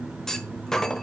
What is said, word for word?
(no speech)